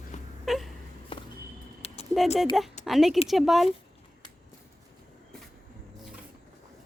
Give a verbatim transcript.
దా దా దా అన్నయ్యకి ఇచ్చే బాల్.